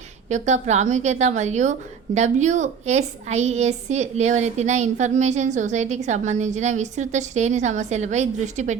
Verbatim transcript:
యొక్క ప్రాముఖ్యత మరియు డబ్ల్యూఎస్ఐఎస్ లేవనెత్తిన ఇన్ఫర్మేషన్ సొసైటీకి సంబంధించిన విస్తృత శ్రేణి సమస్యలపై దృష్టి పెట్టి